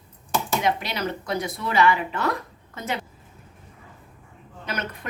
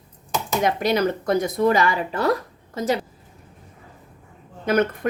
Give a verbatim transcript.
இது அப்படியே நம்மளுக்கு கொஞ்சம் சூடு ஆறட்டும். கொஞ்சம் நம்மளுக்கு ஃபுல்